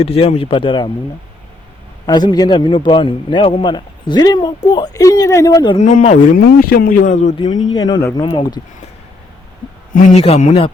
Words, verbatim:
tichera muchipatara amuna asi muchienda mhino pavanhu naye vakomana zvirimo ko inyika ine vanhu vari nomahwere muishe muchiona kuti munyika ine vanhu vari nomahwere kuti munyika hamuna